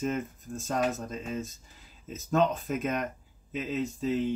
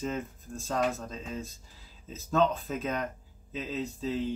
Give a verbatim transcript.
for the size that it is. It's not a figure, it is the